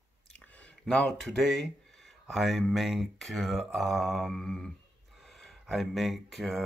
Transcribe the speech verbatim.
Now today I make uh, um, I make uh,